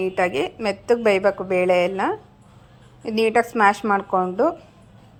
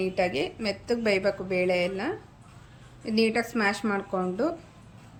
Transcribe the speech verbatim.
ನೀಟಾಗಿ ಮೆತ್ತಗೆ ಬೇಯಬೇಕು. ಬೇಳೆ ಎಲ್ಲ ನೀಟಾಗಿ ಸ್ಮ್ಯಾಶ್ ಮಾಡಿಕೊಂಡು